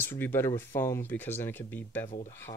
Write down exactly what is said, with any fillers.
This would be better with foam because then it could be beveled high.